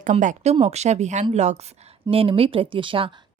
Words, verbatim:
Welcome back to మోక్ష Vihaan vlogs. నేను మీ ప్రత్యూష.